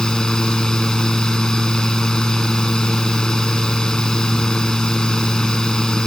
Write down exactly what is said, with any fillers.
(no speech)